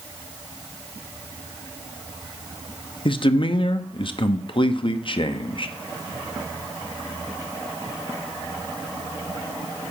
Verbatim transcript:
His demeanor is completely changed.